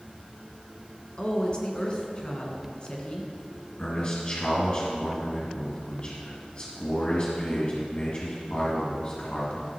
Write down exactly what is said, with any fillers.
Oh, it's the Earth Child, said he. Ernest, childish and wondering with which this glorious page of nature's Bible was carved,